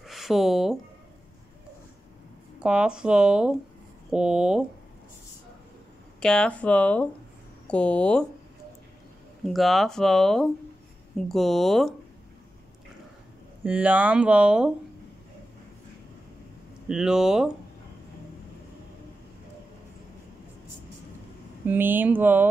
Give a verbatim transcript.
four, qaf waw qo, kaf waw ko, gaaf waw go, lam waw lo, mim waw